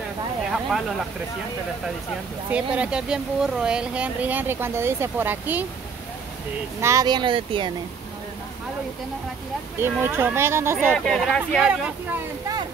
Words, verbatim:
Deja palos las trescientas, le está diciendo. Sí, pero es que es bien burro el Henry. Henry cuando dice por aquí, sí, sí. Nadie lo detiene. Y mucho menos nosotros. Gracias a Dios.